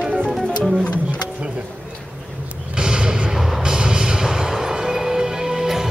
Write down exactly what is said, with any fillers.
(no speech)